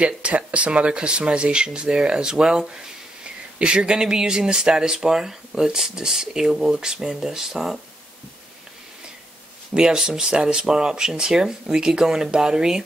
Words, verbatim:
get t some other customizations there as well. If you're going to be using the status bar, let's disable expand desktop. We have some status bar options here. We could go into battery,